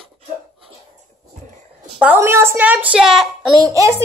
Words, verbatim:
Follow me on Snapchat. I mean, Instagram.